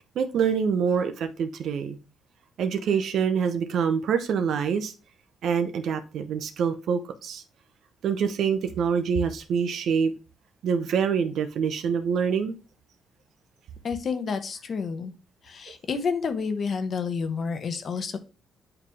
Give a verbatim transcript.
make learning more effective today. Education has become personalized and adaptive and skill focused. Don't you think technology has reshaped the very definition of learning? I think that's true. Even the way we handle humor is also